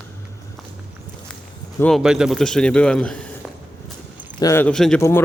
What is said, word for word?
No, obejdę, bo to jeszcze nie byłem. Nie, to wszędzie pomarańczowe.